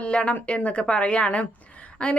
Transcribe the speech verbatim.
കൊല്ലണം എന്നൊക്കെ പറയാണ്. അങ്ങനെ